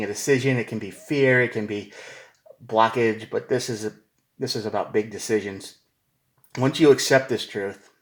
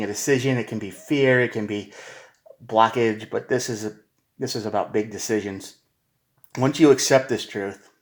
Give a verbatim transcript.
a decision. It can be fear. It can be blockage. But this is a, this is about big decisions. Once you accept this truth,